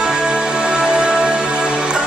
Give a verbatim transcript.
(no speech)